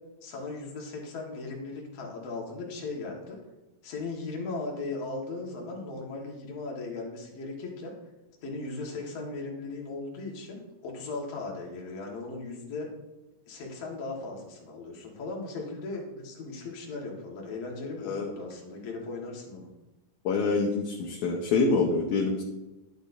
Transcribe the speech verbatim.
sana yüzde seksen verimlilik ta- adı altında bir şey geldi. Senin yirmi A D'yi aldığın zaman normalde yirmi A D gelmesi gerekirken senin yüzde seksen verimliliğin olduğu için otuz altı A D geliyor. Yani onun yüzde seksen daha fazlasını alıyorsun falan. Bu şekilde güçlü güçlü bir şeyler yapıyorlar. Eğlenceli bir oyun bu da aslında. Gelip oynarsın onu. Bayağı ilginçmiş ya. Şey mi oluyor diyelim